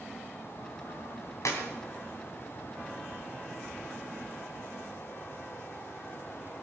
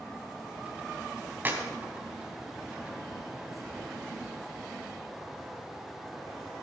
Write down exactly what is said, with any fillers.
(no speech)